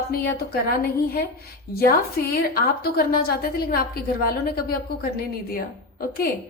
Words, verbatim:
आपने या तो करा नहीं है या फिर आप तो करना चाहते थे लेकिन आपके घर वालों ने कभी आपको करने नहीं दिया। ओके